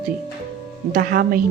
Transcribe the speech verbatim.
दहा महिने